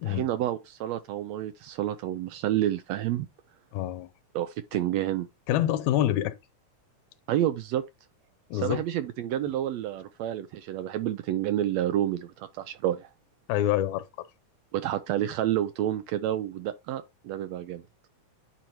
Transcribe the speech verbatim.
مم. طحينة بقى والسلطة ومية السلطة والمخلل، فاهم؟ اه، لو في بتنجان. الكلام ده اصلا هو اللي بياكل. أيوه بالظبط. بس أنا ما بالظبط. بحبش البتنجان اللي هو الرفيع اللي بتحشي ده، بحب البتنجان الرومي اللي بتقطع شرايح ايوه ايوه، عارف عارف. وتحط عليه خل وتوم كده ودقة، ده بيبقى جامد.